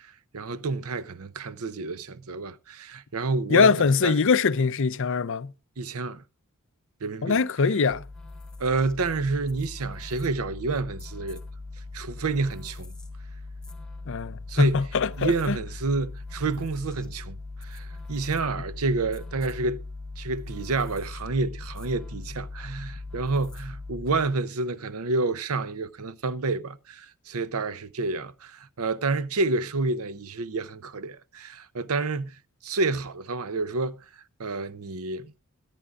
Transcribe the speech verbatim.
然后动态可能看自己的选择吧。然后一万粉丝一个视频是一千二吗？一千二人民币，哦，那还可以呀。呃，但是你想，谁会找一万粉丝的人呢？除非你很穷。嗯，所以一万粉丝，除非公司很穷。一千二这个大概是个是个底价吧，行业行业底价。然后五万粉丝呢，可能又上一个，可能翻倍吧。所以大概是这样。呃，当然这个收益呢，其实也很可怜。呃，当然最好的方法就是说，呃，你